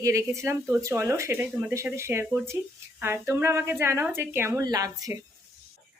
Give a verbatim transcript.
গিয়ে রেখেছিলাম। তো চলো সেটাই তোমাদের সাথে শেয়ার করছি, আর তোমরা আমাকে জানাও যে কেমন লাগছে।